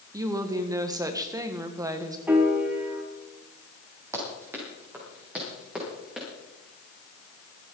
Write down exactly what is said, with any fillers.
You will do no such thing, replied his